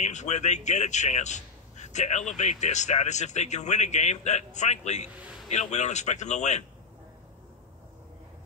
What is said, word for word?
games where they get a chance to elevate their status if they can win a game that, frankly, you know, we don't expect them to win.